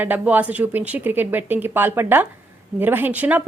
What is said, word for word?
డబ్బు ఆశ చూపించి cricket betting కి పాల్పడ్డా నిర్వహించిన